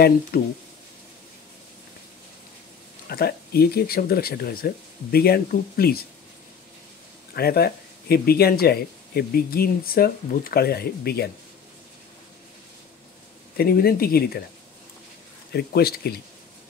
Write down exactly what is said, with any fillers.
N to. आता एक एक शब्द लक्षात ठेवायचं. Begin to please. आणि आता हे बिगॅन जे आहे हे बिगिनचं भूतकाळ आहे. बिगॅन त्यांनी विनंती केली, त्याला रिक्वेस्ट केली